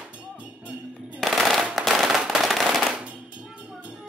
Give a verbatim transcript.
(no speech)